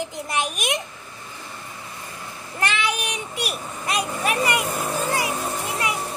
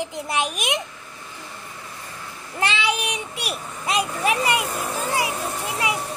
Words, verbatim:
eighty-nine, ninety, ninety-one, ninety-two, ninety-three, ninety-four.